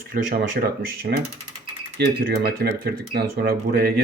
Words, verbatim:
kilo çamaşır atmış içine. Getiriyor, makine bitirdikten sonra buraya getiriyor.